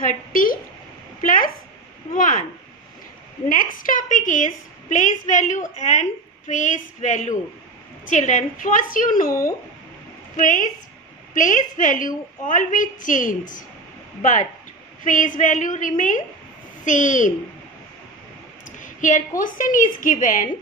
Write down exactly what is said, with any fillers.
thirty plus one. Next topic is place value and face value. Children, first you know face, place value always change, but face value remain same. Here question is given.